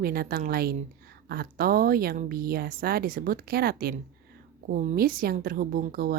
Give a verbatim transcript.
binatang lain atau yang biasa disebut keratin. Kumis yang terhubung ke